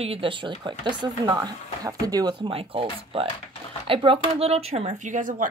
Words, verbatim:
you this really quick. This does not have to do with Michaels, but I broke my little trimmer. If you guys have watched